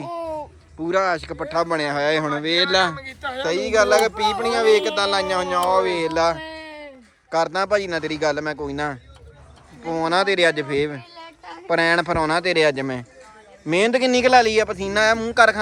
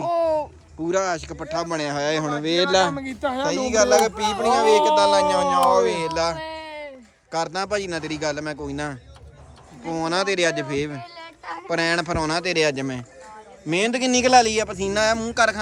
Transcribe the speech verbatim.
ਪੂਰਾ ਆਸ਼ਕ ਪੱਠਾ ਬਣਿਆ ਹੋਇਆ ਹੁਣ ਵੇਖ ਲਾ ਸਹੀ ਗੱਲ ਆ ਕਿ ਪੀਪਣੀਆਂ ਵੇਖ ਕਿੱਦਾਂ ਲਾਈਆਂ ਹੋਈਆਂ ਉਹ ਵੇਖ ਲਾ ਕਰਦਾ ਭਾਜੀ ਨਾ ਤੇਰੀ ਗੱਲ ਮੈਂ ਕੋਈ ਨਾ ਪਵਾਉਣਾ ਤੇਰੇ ਅੱਜ ਫੇਰ ਪ੍ਰੈਣ ਫਰਾਉਣਾ ਤੇਰੇ ਅੱਜ ਮੈਂ ਮਿਹਨਤ ਕਿੰਨੀ ਕੁ ਲਾ ਲਈ ਆ ਪਸੀਨਾ ਆ ਮੂੰਹ ਕਰ